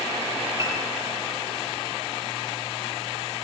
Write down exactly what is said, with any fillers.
(no speech)